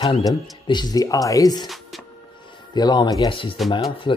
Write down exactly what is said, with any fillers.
tandem. This is the eyes. The alarm, I guess, is the mouth. Look.